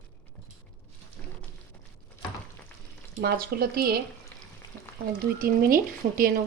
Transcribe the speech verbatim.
মাছগুলো দিয়ে দুই তিন মিনিট ফুটিয়ে নেব।